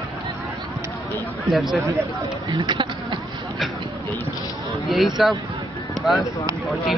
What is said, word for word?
यही सब बस।